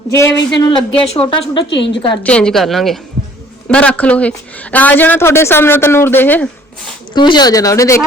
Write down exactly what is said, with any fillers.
ਜੇ ਵੀ ਤੈਨੂੰ ਲੱਗੇ ਛੋਟਾ ਛੋਟਾ ਚੇਂਜ ਕਰ ਚੇਂਜ ਕਰ ਲਾਂਗੇ। ਮੈਂ ਰੱਖ ਲਓ ਇਹ ਆ ਜਾਣਾ ਤੁਹਾਡੇ ਸਾਹਮਣੇ ਤਨੂਰ ਦੇ ਇਹ ਖੁਸ਼ ਹੋ ਜਾਣਾ ਉਹਨੇ ਦੇਖ